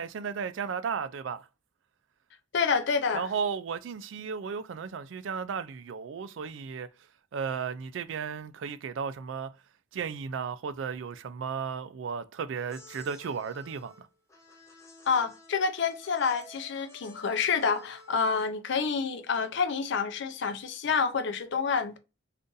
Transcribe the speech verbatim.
现在在加拿大对吧？对的，对的。然后我近期我有可能想去加拿大旅游，所以呃，你这边可以给到什么建议呢？或者有什么我特别值得去玩的地方呢？啊，这个天气来其实挺合适的，呃，你可以呃看你想是想去西岸或者是东岸